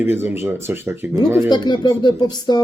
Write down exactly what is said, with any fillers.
wiedzą, że coś takiego Bluetooth mają. tak naprawdę powstał